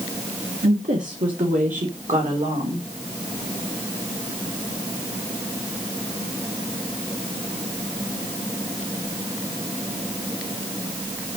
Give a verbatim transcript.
And this was the way she got along.